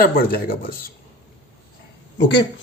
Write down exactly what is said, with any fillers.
बढ़ जाएगा बस। ओके